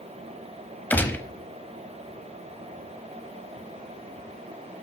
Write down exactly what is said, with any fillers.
(no speech)